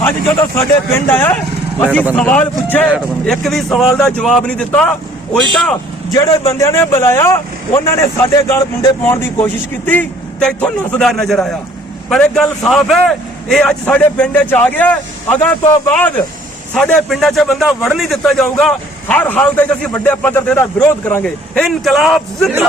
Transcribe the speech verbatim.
ਅੱਜ ਜਦੋਂ ਸਾਡੇ ਪਿੰਡ ਆਇਆ ਅਸੀਂ ਸਵਾਲ ਪੁੱਛੇ, ਇੱਕ ਵੀ ਸਵਾਲ ਦਾ ਜਵਾਬ ਨਹੀਂ ਦਿੱਤਾ। ਉਲਟਾ ਜਿਹੜੇ ਬੰਦਿਆਂ ਨੇ ਬੁਲਾਇਆ ਉਹਨਾਂ ਨੇ ਸਾਡੇ ਗੱਲ ਮੁੰਡੇ ਪਾਉਣ ਦੀ ਕੋਸ਼ਿਸ਼ ਕੀਤੀ ਤੇ ਇੱਥੋਂ ਨਸਦਾ ਨਜ਼ਰ ਆਇਆ। ਪਰ ਇੱਕ ਗੱਲ ਸਾਫ਼ ਹੈ, ਇਹ ਅੱਜ ਸਾਡੇ ਪਿੰਡ 'ਚ ਆ ਗਿਆ। ਅਗਾਂ ਤੋਂ ਬਾਅਦ ਸਾਡੇ ਪਿੰਡਾਂ 'ਚ ਬੰਦਾ ਵੜ ਨਹੀਂ ਦਿੱਤਾ ਜਾਊਗਾ। ਹਰ ਹਾਲਤ 'ਚ ਅਸੀਂ ਵੱਡੇ ਪੱਧਰ ਤੇ ਇਹਦਾ ਵਿਰੋਧ ਕਰਾਂਗੇ। ਇਨਕਲਾਬ